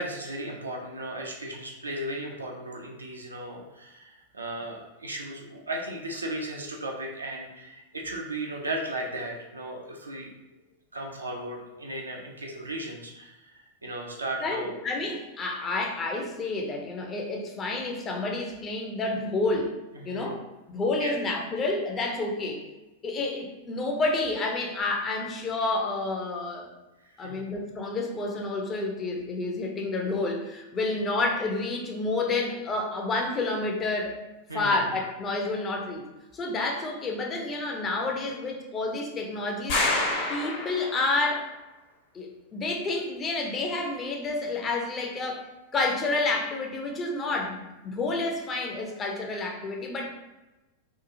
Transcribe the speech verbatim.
This is very important. You know, education is- plays a very important role in these, you know, uh, issues. I think this is a very sensitive topic, and it should be, you know, dealt like that. You know, if we come forward in a, in, a, in case of religions, you know, start Right. to. I mean, I, I, I say that, you know, it, it's fine if somebody is playing the dhol, you Mhm. know, dhol is Yeah. natural, that's okay. It, it, nobody, I mean, I, I'm sure, uh, I mean, the strongest person also, if he, he's hitting the dhol, will not reach more than uh, one kilometer far. That Mhm. noise will not reach. So that's okay. But then, you know, nowadays with all these technologies, people are they think they they have made this as like a cultural activity, which is not. Dhol is fine as cultural activity, but